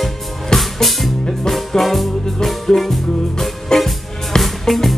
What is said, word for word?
Het was koud, het was donker.